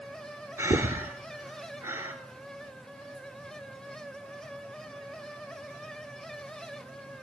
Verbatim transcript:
(no speech)